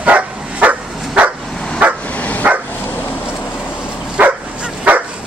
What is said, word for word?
(no speech)